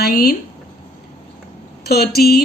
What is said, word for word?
nine, thirteen,